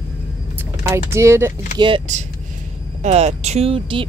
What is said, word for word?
I did get uh, two deep